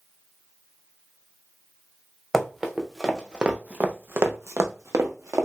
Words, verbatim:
(no speech)